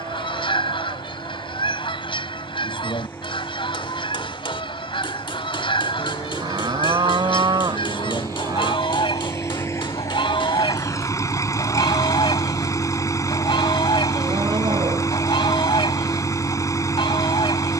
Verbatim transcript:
(no speech)